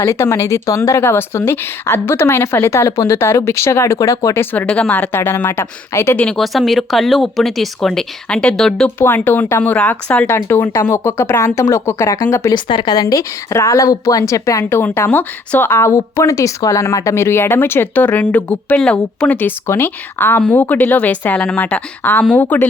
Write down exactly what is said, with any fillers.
ఫలితం అనేది తొందరగా వస్తుంది, అద్భుతమైన ఫలితాలు పొందుతారు. భిక్షగాడు కూడా కోటేశ్వరుడుగా మారతాడనమాట. అయితే దీనికోసం మీరు కళ్ళు ఉప్పుని తీసుకోండి. అంటే దొడ్డుప్పు అంటూ ఉంటాము, రాక్ సాల్ట్ అంటూ ఉంటాము, ఒక్కొక్క ప్రాంతంలో ఒక్కొక్క రకంగా పిలుస్తారు కదండి, రాళ్ళ ఉప్పు అని చెప్పి అంటూ ఉంటాము. సో ఆ ఉప్పును తీసుకోవాలన్నమాట. మీరు ఎడమ చేత్తో రెండు గుప్పెళ్ళ ఉప్పును తీసుకొని ఆ మూకుడిలో వేసేయాలన్నమాట. ఆ మూకుడిలో